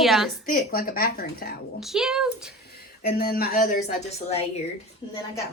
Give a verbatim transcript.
Yeah. It's thick like a bathroom towel. Cute. And then my others I just layered. And then I got